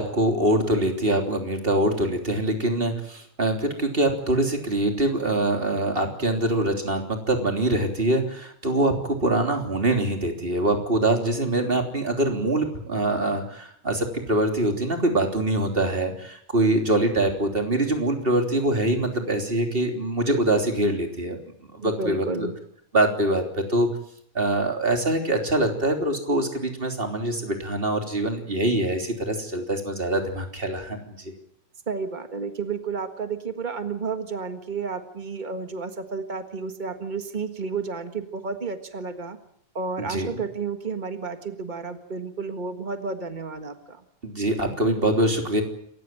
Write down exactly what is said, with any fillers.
आपको ओढ़ तो लेती है, आप गंभीरता ओढ़ तो लेते हैं, लेकिन अ, फिर क्योंकि आप थोड़े-से क्रिएटिव अ अ, आपके अंदर वो रचनात्मकता बनी रहती है, तो वो आपको पुराना होने नहीं देती है। वो आपको उदास जैसे मैं मैं अपनी अगर मूल अ अ अ, सबकी प्रवृत्ति होती है ना, कोई बातूनी होता है, कोई जॉली टाइप होता है। मेरी जो मूल प्रवृत्ति है, वो है ही मतलब ऐसी है कि मुझे उदासी घेर लेती है, वक़्त पे वक़्त, बिल्कुल। बात पे बात पे। तो अ, ऐसा है कि अच्छा लगता है, पर उसको उसके बीच में सामंजस्य बिठाना और जीवन यही है, इसी तरह से चलता है, इसमें ज़्यादा दिमाग क्या लगाना। जी। सही बात है। देखिए, बिल्कुल आपका देखिए पूरा अनुभव जान के आपकी अ, जो असफलता थी उससे आपने जो सीख ली वो जान के बहुत ही अच्छा लगा और जी। आशा करती हूँ कि हमारी बातचीत दोबारा बिल्कुल हो। बहुत-बहुत धन्यवाद आपका। जी, आपका भी बहुत-बहुत शुक्रिया।